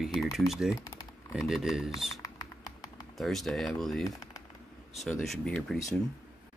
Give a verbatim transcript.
Here Tuesday, and it is Thursday, I believe, so they should be here pretty soon.